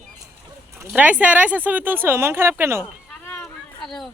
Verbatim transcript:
রাইসা রাইসা ছবি তুলছো, মন খারাপ কেন?